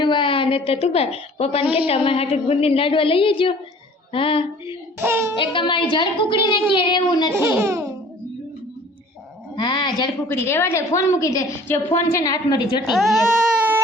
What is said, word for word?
નતર તું પપ્પાને કહેતા અમે હાટું ગુંદીને લાડવા લઈ જો. હા એક તમારી જળ કુકડીને કે રહેવું નથી. હા જળ કુકડી રહેવા દે, ફોન મૂકી દે. જો ફોન છે ને હાથમાંથી જટી ગયો.